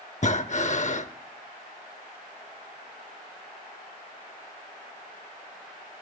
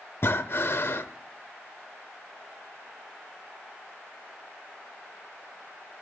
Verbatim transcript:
(no speech)